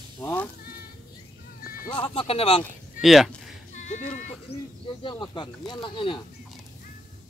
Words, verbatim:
Hah? Lahap makan ya bang? Iya. Jadi rumput ini dia yang makan, ini anaknya.